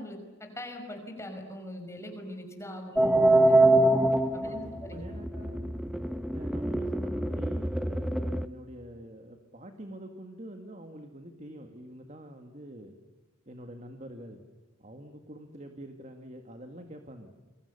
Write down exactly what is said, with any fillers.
உங்களுக்கு கட்டாயப்படுத்திட்டாங்க. உங்களுக்கு இந்த எல்லைக்கோடு நீ வச்சுதான் ஆகணும். அப்படிதானே சொல்ல வரீங்க? என்னுடைய பாட்டி முதற்கொண்டு வந்து அவங்களுக்கு வந்து தெரியும். இவங்க தான் வந்து என்னோட நண்பர்கள். அவங்க குடும்பத்தில எப்படி இருக்கிறாங்க? எ அதெல்லாம் கேட்பாங்க.